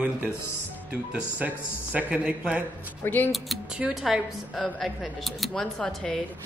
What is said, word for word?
Doing this, do the sec second eggplant. We're doing two types of eggplant dishes. One sautéed